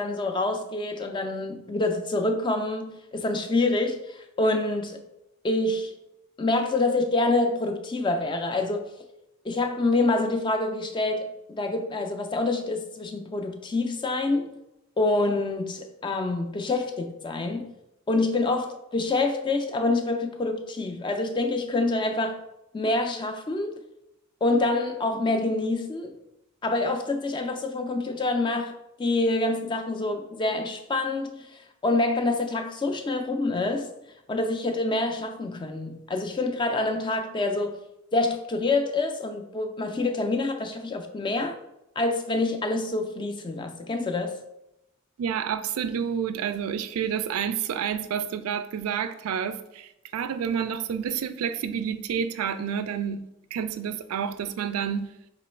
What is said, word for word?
dann so rausgeht und dann wieder so zurückkommen, ist dann schwierig. Und ich merke so, dass ich gerne produktiver wäre. Also ich habe mir mal so die Frage gestellt, da gibt, also was der Unterschied ist zwischen produktiv sein und ähm, beschäftigt sein. Und ich bin oft beschäftigt, aber nicht wirklich produktiv. Also ich denke, ich könnte einfach mehr schaffen und dann auch mehr genießen. Aber oft sitze ich einfach so vom Computer und mache die ganzen Sachen so sehr entspannt und merke dann, dass der Tag so schnell rum ist und dass ich hätte mehr schaffen können. Also ich finde gerade an einem Tag, der so sehr strukturiert ist und wo man viele Termine hat, da schaffe ich oft mehr, als wenn ich alles so fließen lasse. Kennst du das? Ja, absolut. Also ich fühle das eins zu eins, was du gerade gesagt hast. Gerade wenn man noch so ein bisschen Flexibilität hat, ne, dann kannst du das auch, dass man dann